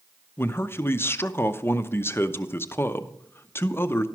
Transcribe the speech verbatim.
When Hercules struck off one of these heads with his club, two other